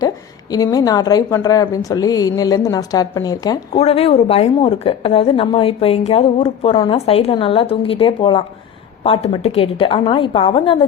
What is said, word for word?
இனிமேல் நான் ட்ரைவ் பண்ணுறேன் அப்படின்னு சொல்லி இன்னிலேருந்து நான் ஸ்டார்ட் பண்ணியிருக்கேன். கூடவே ஒரு பயமும் இருக்குது. அதாவது நம்ம இப்போ எங்கேயாவது ஊருக்கு போகிறோன்னா சைடில் நல்லா தூங்கிட்டே போகலாம் பாட்டு மட்டும் கேட்டுட்டு. ஆனால் இப்போ அவங்க அந்த